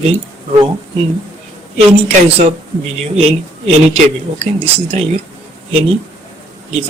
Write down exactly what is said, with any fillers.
row, in any kinds of video, any any table. Okay, this is the your any device.